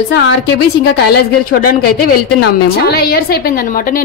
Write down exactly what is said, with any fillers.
RK beach ఇంకా కైలాసగిరి చూడడానికి అయితే వెళ్తున్నాం మేము. చాలా ఇయర్స్ అయిపోయింది అనమాట.